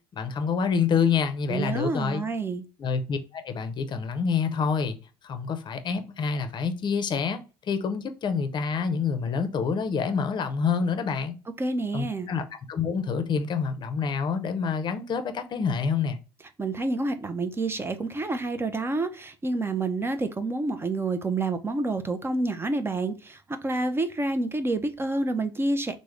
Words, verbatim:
Bạn không có quá riêng tư nha, như vậy là Nhớ được rồi. rồi. Lời khuyên á thì bạn chỉ cần lắng nghe thôi, không có phải ép ai là phải chia sẻ, thì cũng giúp cho người ta á, những người mà lớn tuổi đó dễ mở lòng hơn nữa đó bạn. OK Không biết nè. là bạn có muốn thử thêm cái hoạt động nào á để mà gắn kết với các thế hệ hông nè? Mình thấy những cái hoạt động bạn chia sẻ cũng khá là hay rồi đó, nhưng mà mình á thì cũng muốn mọi người cùng làm một món đồ thủ công nhỏ này bạn, hoặc là viết ra những cái điều biết ơn rồi mình chia sẻ